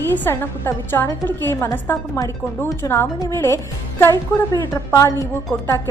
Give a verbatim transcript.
ಈ ಸಣ್ಣ ಪುಟ್ಟ ವಿಚಾರಗಳಿಗೆ ಮನಸ್ತಾಪ ಮಾಡಿಕೊಂಡು ಚುನಾವಣೆ ವೇಳೆ ಕೈ ಕೊಡಬೇಡ್ರಪ್ಪ, ನೀವು ಕೊಟ್ಟ